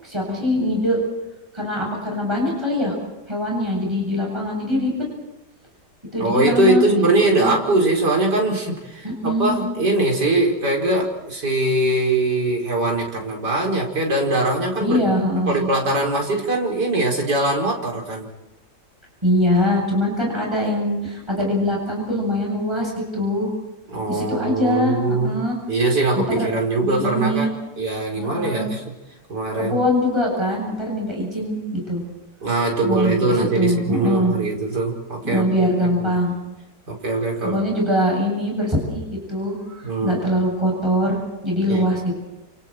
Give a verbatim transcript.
siapa sih ngide, karena apa, karena banyak kali ya hewannya jadi di lapangan jadi ribet itu. Oh itu itu sebenarnya ide aku sih, soalnya kan mm-hmm. apa ini sih kayak si hewannya karena banyak ya, dan darahnya kan iya. kalau di pelataran masjid kan ini ya sejalan motor kan. Iya, cuman kan ada yang agak di belakang tuh lumayan luas gitu. Oh, di situ aja. Uh, iya sih nggak kepikiran juga ini. Karena kan ya gimana ya kemarin. Kebun juga kan, ntar minta izin gitu. Nah itu boleh itu nanti di sini hari itu tuh. Oke. Okay, biar okay. gampang. Oke okay, oke okay, kalau. Kebunnya juga ini bersih gitu, nggak hmm. terlalu kotor, jadi okay. luas gitu.